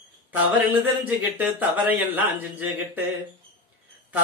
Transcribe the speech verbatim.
தவறுன்னு தெரிஞ்சுக்கிட்டு தவறையெல்லாம் செஞ்சுக்கிட்டு